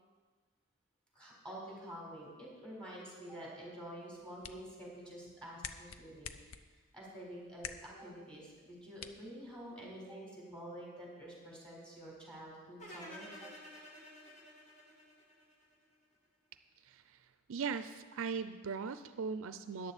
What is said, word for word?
of the calming. It reminds me that enjoying small wins can be just as fulfilling as the big uh, activities. Did you bring home anything symbolic that represents your childhood summer? Yes, I brought home a small